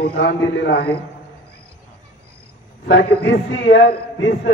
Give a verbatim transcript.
उदाहरण दिलेलं आहे. Like this year, this